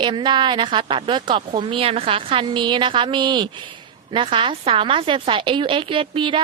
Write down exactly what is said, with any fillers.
เอ็ม ได้นะคะตัดด้วยกรอบโครเมียมนะคะคันนี้นะคะมีนะคะสามารถเสียบสาย เอ ยู เอ็กซ์ ยู เอส บี ได้